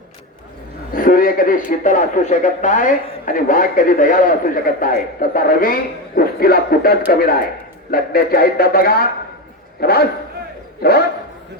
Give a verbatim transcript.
सूर्य कधी शीतल असू शकत नाही आणि वाघ कधी दयाळू असू शकत नाही. तसा रवी कुस्तीला कुठंच कमी नाही. लढण्याची आहेत बघा.